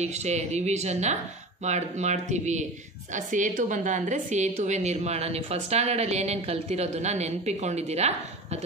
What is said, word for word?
ಪರೀಕ್ಷೆ ರಿವಿಷನ್ನ ಮಾಡಿ ಮಾಡ್ತೀವಿ. ಸೇತು ಬಂಧ ಅಂದರೆ ಸೇತುವೆ ನಿರ್ಮಾಣ. ನೀವು ಫಸ್ಟ್ ಸ್ಟ್ಯಾಂಡರ್ಡಲ್ಲಿ ಏನೇನು ಕಲ್ತಿರೋದನ್ನ ನೆನಪಿಕೊಂಡಿದ್ದೀರಾ ಅದು